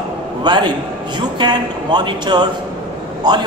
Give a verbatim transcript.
wherein you can monitor all your